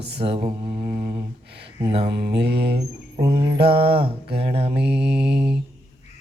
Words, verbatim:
ഉത്സവം നമ്മിൽ ഉണ്ടാകണമേ.